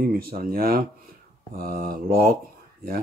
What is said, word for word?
Misalnya uh, log ya,